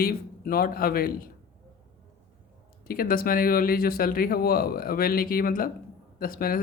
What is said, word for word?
Leave not avail, ठीक है। दस महीने वाली जो सैलरी है वो अवेल नहीं की, मतलब दस महीने से